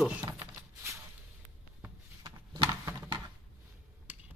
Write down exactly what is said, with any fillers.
olsun.